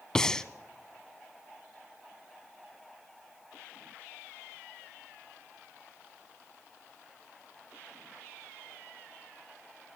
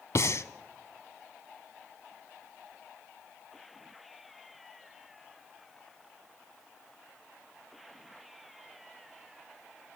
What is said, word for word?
(no speech)